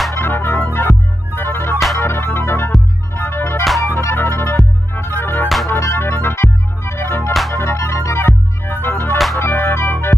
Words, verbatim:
(no speech)